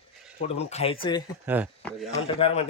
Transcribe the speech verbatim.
पोट म्हणून खायचंय थंडगार मध्ये